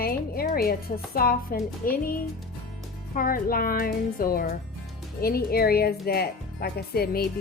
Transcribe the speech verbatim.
Same area to soften any hard lines or any areas that, like I said, maybe